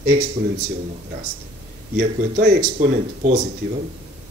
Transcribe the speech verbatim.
eksponencijalno raste. I ako je taj eksponent pozitivan,